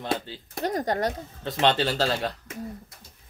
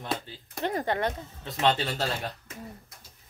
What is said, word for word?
Mati. Ganun talaga. Basmati lang talaga. Mm.